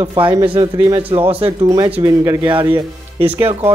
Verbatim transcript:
तो five match में three match loss है, टू मैच विन करके आ रही है। इसके